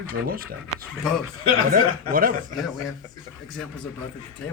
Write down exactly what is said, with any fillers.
Your lunch time. Both. Whatever, whatever. Yeah, we have examples of both at the table.